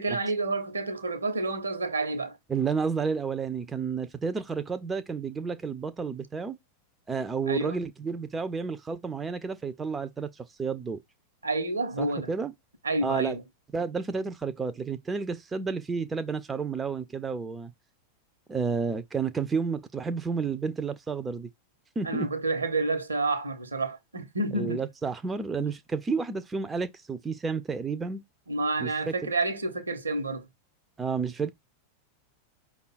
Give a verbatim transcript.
كان عليه بقى هو الفتيات الخارقات اللي هو انت قصدك عليه بقى. اللي انا قصدي عليه الاولاني كان الفتيات الخارقات، ده كان بيجيب لك البطل بتاعه آه، او الراجل ايوه الكبير بتاعه بيعمل خلطة معينة كده فيطلع الثلاث شخصيات دول. ايوه هو صح ده. كده؟ ايوه اه لا، ايوه. ده ده الفتيات الخارقات. لكن التاني الجساسات ده اللي فيه ثلاث بنات شعرهم ملون كده، و آه كان كان فيهم، كنت بحب فيهم البنت اللي لابسه اخضر دي. انا كنت بحب اللبسه احمر بصراحه. اللي لابسه احمر، انا مش كان في واحده فيهم اليكس وفي سام تقريبا؟ ما مش انا فاكر فاكر. اليكس وفاكر سام برضه. اه مش فاكر.